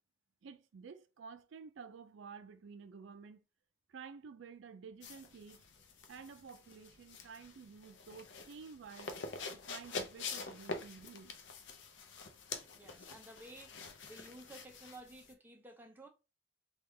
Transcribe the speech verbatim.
It's this constant tug of war between a government trying to build a digital cake and a population trying to use those same wires to find a better development deal. Yes, and the way they use the technology to keep the control.